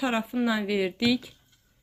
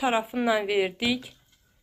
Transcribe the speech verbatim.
tarafından verdik.